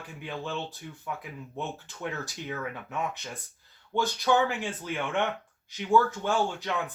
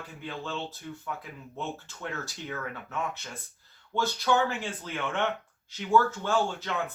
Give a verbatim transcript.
can be a little too fucking woke Twitter tier and obnoxious, was charming as Leona. She worked well with Jon